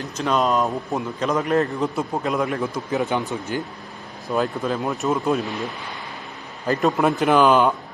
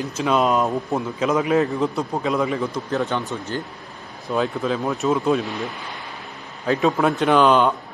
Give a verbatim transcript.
ಹೆಚ್ಚಿನ ಉಪ್ಪು ಒಂದು ಕೆಲದಾಗಲೇ ಗೊತ್ತುಪ್ಪು ಕೆಲದಾಗಲೇ ಗೊತ್ತುಪ್ಪಿರೋ ಚಾನ್ಸ್ ಉಂಜಿ. ಸೊ ಐಕ್ ತೊಲೆ ಮೂಲ ಚೂರು ತೋಜು ನಂದು ಐಟು ಪುಣಂಚಿನ